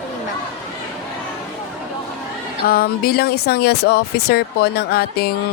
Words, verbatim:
Um, bilang isang Y E S O officer po ng ating